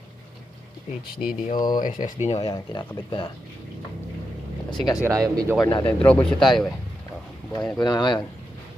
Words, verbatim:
H D D o S S D nyo. Ayan, kinakabit ko na. Kasi nga sira yung video card natin. Troubleshoot tayo eh. Oh, buhayin ko na nga ngayon.